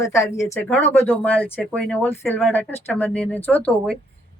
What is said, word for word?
બતાવીએ છીએ, ઘણો બધો માલ છે, કોઈને હોલસેલ વાળા કસ્ટમરને જોતો હોય